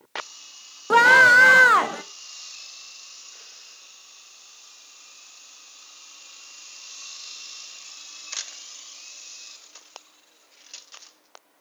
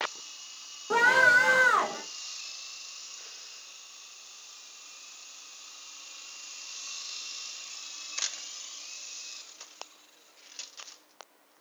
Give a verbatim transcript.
(no speech)